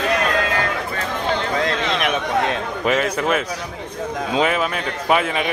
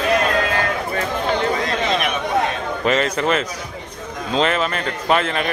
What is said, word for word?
Juega, dice el juez. Nuevamente, falla en la red.